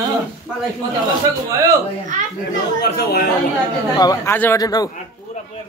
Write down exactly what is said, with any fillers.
मलाई कति वर्षको भयो? नौ वर्ष भयो अब आजबाट नौ